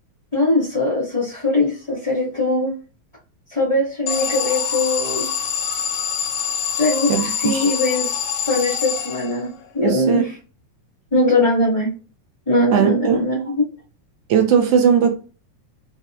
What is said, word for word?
Nada, só, só se for isso. A sério, tão. Soubesses, na minha cabeça, bem enlouqueci bem só nesta semana. A Eu sério. não estou nada bem. Nada, Ah, nada, eu nada. eu estou a fazer um, ba-